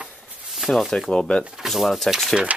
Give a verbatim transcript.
It'll take a little bit. There's a lot of text here.